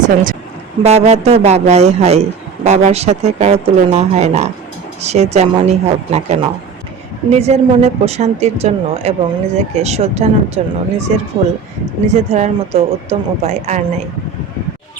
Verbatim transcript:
পাচ্ছেন। বাবা তো বাবাই হয়, বাবার সাথে কারো তুলনা হয় না, সে যেমনই হোক না কেন। নিজের মনে প্রশান্তির জন্য এবং নিজেকে শোধরানোর জন্য নিজের ভুল নিজে ধরার মতো উত্তম উপায় আর নেই।